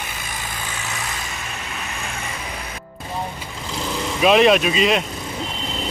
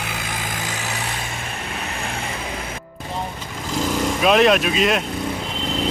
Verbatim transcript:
गाड़ी आ चुकी है।